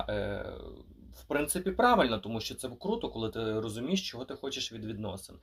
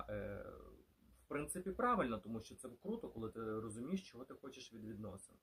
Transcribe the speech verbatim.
в принципі, правильно, тому що це круто, коли ти розумієш, чого ти хочеш від відносин.